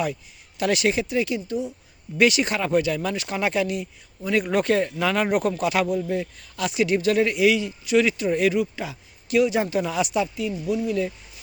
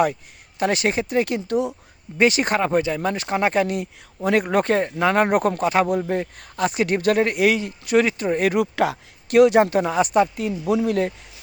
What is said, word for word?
হয় তাহলে সেক্ষেত্রে কিন্তু বেশি খারাপ হয়ে যায়, মানুষ কানাকানি, অনেক লোকে নানান রকম কথা বলবে। আজকে ডিপজলের এই চরিত্র, এই রূপটা কেউ জানতো না, আজ তার তিন বোন মিলে